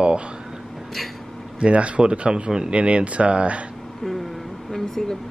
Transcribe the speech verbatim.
Oh. Then that's supposed to come from the inside. Mm, let me see the